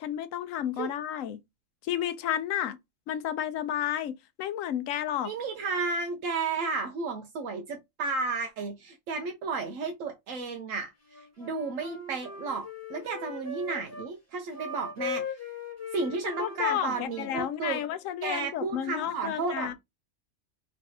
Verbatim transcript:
ฉันไม่ต้องทำก็ได้ ชีวิตฉันน่ะมันสบาย ๆ ไม่เหมือนแกหรอไมก ่มีทางแกอะห่วงสวยจะตาย แกไม่ปล่อยให้ตัวเองอะดูไม่เป๊ะหรอก แล้วแกจะเอาเงินที่ไหน ถ้าฉันไปบอกแม่ สิ่งที่ฉันกต็้องกบารตอนนแกไปี้แลก้วไง คือ ว่าฉันแกพเรียนจูบดคเมืองนอำกเมือขอโงนทษออะ ะ